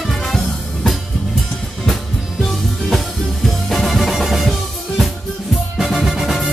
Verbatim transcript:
(no speech)